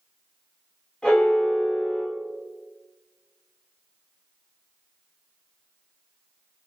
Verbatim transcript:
(no speech)